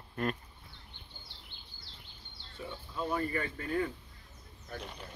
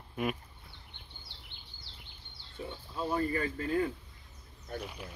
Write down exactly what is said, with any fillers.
Hmm. So, how long you guys been in? I don't know.